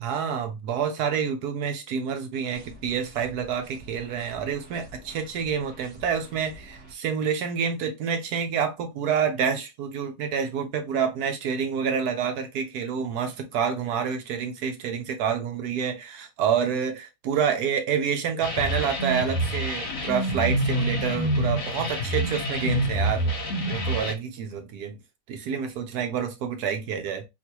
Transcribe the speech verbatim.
हाँ, बहुत सारे यूट्यूब में स्ट्रीमर्स भी हैं कि पी एस फाइव लगा के खेल रहे हैं, और ये उसमें अच्छे अच्छे गेम होते हैं, पता है उसमें सिमुलेशन गेम तो इतने अच्छे हैं कि आपको पूरा डैश जो अपने डैशबोर्ड पे पूरा अपना स्टीयरिंग वगैरह लगा करके खेलो, मस्त कार घुमा रहे हो स्टीयरिंग से स्टीयरिंग से कार घूम रही है। और पूरा एविएशन का पैनल आता है अलग से, पूरा फ्लाइट सिमुलेटर, पूरा बहुत अच्छे अच्छे उसमें गेम्स हैं यार, वो तो अलग ही चीज़ होती है। तो इसलिए मैं सोच रहा हूँ एक बार उसको भी ट्राई किया जाए।